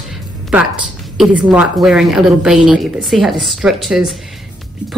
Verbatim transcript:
but it is like wearing a little beanie. But see how this stretches.